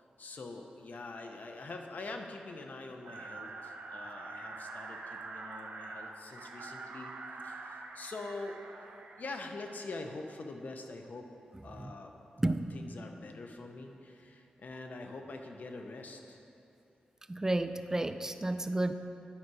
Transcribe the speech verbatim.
So yeah, I, I I have I am keeping an eye on my health. Uh, I have started keeping an eye on my health since recently. So yeah, let's see. I hope for the best. I hope uh, things are better for me, and I hope I can get a rest. Great, great. That's good.